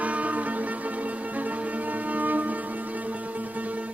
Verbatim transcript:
(no speech)